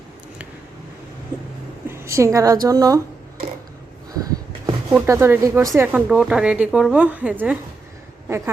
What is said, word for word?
সিঙ্গারার জন্য পুরটা তো রেডি করছি, এখন ডোটা রেডি করব। এই যে এখানে